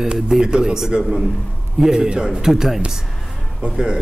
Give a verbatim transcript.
their because place. Of the government. Yeah, two yeah, times. two times. Okay.